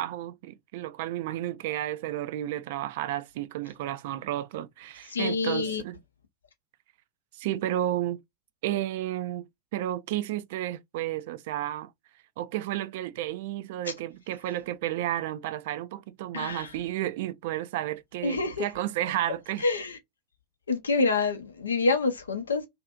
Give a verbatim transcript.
trabajo, eh, que lo cual me imagino que ha de ser horrible trabajar así con el corazón roto. Sí, Entonces, sí, pero, em, pero ¿qué hiciste después? O sea, ¿o qué fue lo que él te hizo? ¿De qué, qué fue lo que pelearon? Para saber un poquito más así y, y poder saber qué, qué aconsejarte. es que mira, vivíamos juntos